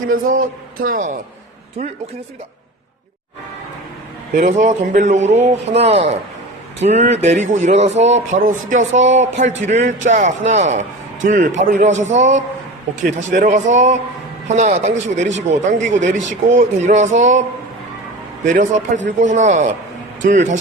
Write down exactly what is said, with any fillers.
뛰면서 하나 둘 오케이 됐습니다. 내려서 덤벨 로우로 하나 둘 내리고 일어나서 바로 숙여서 팔 뒤를 쫙 하나 둘 바로 일어나셔서 오케이 다시 내려가서 하나 당기시고 내리시고 당기고 내리시고 일어나서 내려서 팔 들고 하나 둘 다시